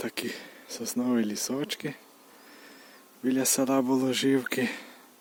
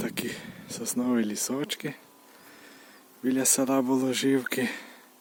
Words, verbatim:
такі соснові лісочки біля села Боложівки.